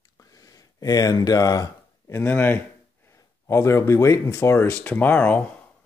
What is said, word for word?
And uh, and then I, all they'll be waiting for is tomorrow